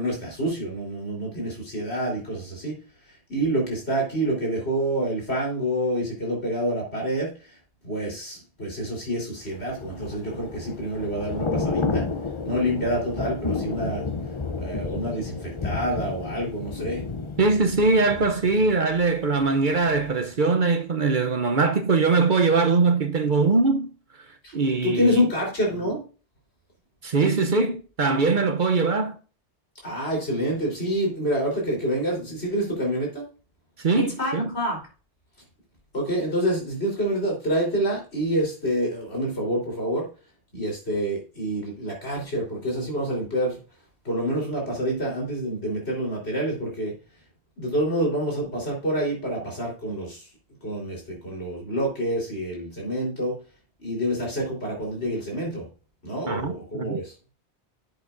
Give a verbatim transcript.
no está sucio, no, no, no tiene suciedad y cosas así. Y lo que está aquí, lo que dejó el fango y se quedó pegado a la pared, pues, pues eso sí es suciedad. Entonces yo creo que sí, primero le va a dar una pasadita, no limpiada total, pero sí una, eh, una desinfectada o algo, no sé. Sí, sí, sí, algo así, dale con la manguera de presión ahí con el ergoneumático. Yo me puedo llevar uno, aquí tengo uno. Y... Tú tienes un Karcher, ¿no? Sí, sí, sí, también me lo puedo llevar. Ah, excelente. Sí, mira, ahorita que, que vengas, ¿sí, ¿sí tienes tu camioneta? Sí. It's five o'clock. Ok, entonces, si tienes tu camioneta, tráetela y, este, hazme el favor, por favor, y, este, y la Karcher, porque es así, vamos a limpiar por lo menos una pasadita antes de, de meter los materiales, porque de todos modos vamos a pasar por ahí para pasar con los, con, este, con los bloques y el cemento, y debe estar seco para cuando llegue el cemento, ¿no? ¿O cómo ves?